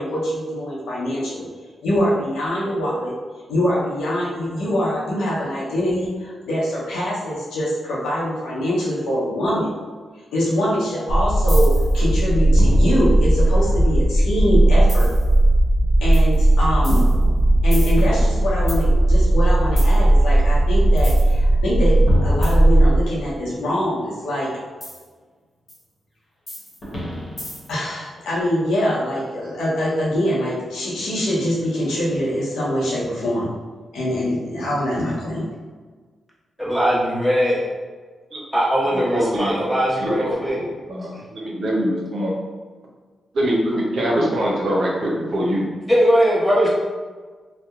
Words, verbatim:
what you're doing financially. You are beyond the wallet. You are beyond, you, you are, you have an identity that surpasses just providing financially for a woman. This woman should also contribute to you. It's supposed to be a team effort. And, um, and, and that's just what I want to, just what I want to add is like, I think that, I think that a lot of women are looking at this wrong. It's like, I mean, yeah, like uh, uh, again, like she she should just be contributed in some way, shape, or form. And and I'll land my plane. Elijah, man, I, I want to Before we respond to Elijah move right on, quick. uh, let me let me respond. Let me let me. Can I respond to her right quick before you? Yeah, go ahead, bro.